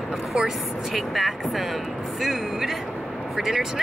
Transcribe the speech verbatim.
of course, take back some food for dinner tonight.